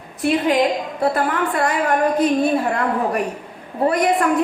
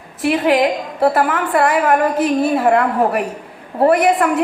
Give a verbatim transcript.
चीखे तो तमाम सराय वालों की नींद हराम हो गई। वो ये समझे